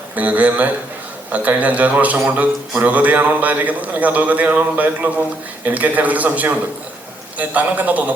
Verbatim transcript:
നിങ്ങൾക്ക് തന്നെ കഴിഞ്ഞ അഞ്ചാറ് വർഷം കൊണ്ട് പുരോഗതിയാണോ ഉണ്ടായിരിക്കുന്നത് അല്ലെങ്കിൽ അധോഗതിയാണോ ഉണ്ടായിട്ടുള്ളത് എനിക്കൊക്കെ അതിൽ സംശയമുണ്ട്. താങ്കൾക്ക് എന്താ തോന്നുന്നു?